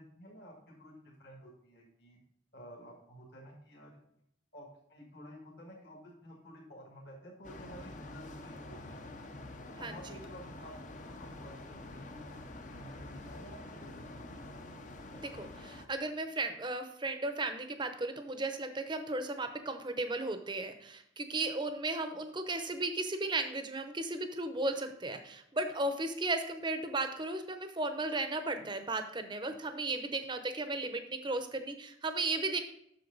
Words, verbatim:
है ना आपकी अप्रोच डिफरेंट होती है कि अ, आपको होता है ना कि यार ऑफिस में एक थोड़ा एक होता है ना कि ऑफिस में हम थोड़े फॉर्मल रहते हैं, थोड़े हमारे बिज़नेस में कैजुअल रहते हैं। तो हाँ वहाँ जी। पे जब आप आप मतलब अ, बिल्कुल देखो, अगर मैं फ्रेंड अ, फ्रेंड और फैमिली की बात करूँ तो मुझे ऐसा लगता है कि हम थोड़ा-सा वहाँ पे कंफर्टेबल होते हैं। क्योंकि उनमें हम उनको कैसे भी किसी भी लैंग्वेज में हम किसी भी थ्रू बोल सकते हैं। बट ऑफ़िस की एज़ कम्पेयर टू बात करूँ उसमें हमें फॉर्मल रहना पड़ता है बात करने वक़्त। हमें ये भी देखना होता है कि हमें लिमिट नहीं क्रॉस करनी। हमें ये भी देख